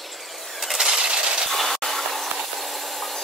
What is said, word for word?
(no speech)